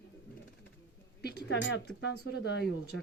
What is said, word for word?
Bir iki tane yaptıktan sonra daha iyi olacak.